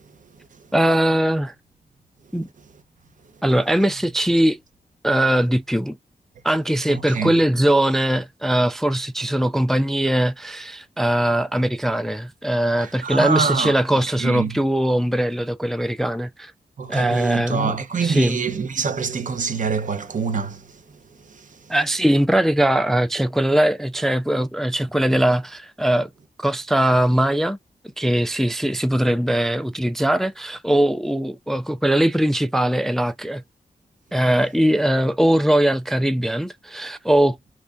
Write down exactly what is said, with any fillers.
Eh, allora, M S C eh, di più, anche se Ok, per quelle zone eh, forse ci sono compagnie eh, americane, eh, perché la M S C e la ah, ok, Costa sono più ombrello da quelle americane. ho capito. Ehm, E sì. quindi mi sapresti consigliare qualcuna? Eh, sì, in pratica eh, c'è quella, là- c'è, eh, c'è quella della eh, Costa Maya che si, si- si potrebbe utilizzare, o, o- o quella lì principale è la eh, i- eh, o Royal Caribbean o